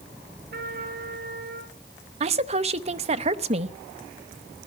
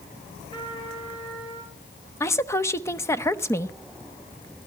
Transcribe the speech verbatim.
I suppose she thinks that hurts me.